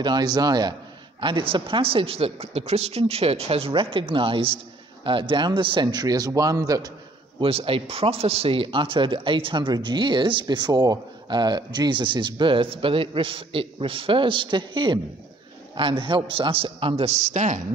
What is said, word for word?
Isaiah. And it's a passage that the Christian church has recognized uh, down the century as one that was a prophecy uttered eight hundred years before uh, Jesus' birth, but it, ref- it refers to him and helps us understand